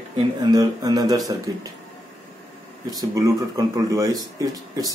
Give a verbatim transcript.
in another another circuit. It's a Bluetooth control device. It's it's